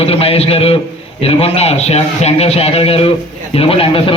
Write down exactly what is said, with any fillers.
మహేష్ గారు, ఇనకొండ శంకర్ శేఖర్ గారు, ఇనకొండ వెంకటేశ్వర